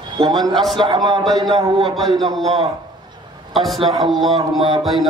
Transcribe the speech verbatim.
ومن أصلح ما بينه وبين الله أصلح الله ما بين